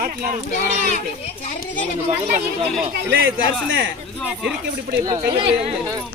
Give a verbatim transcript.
இல்ல தரிசனே இருக்கு இப்படி இப்படி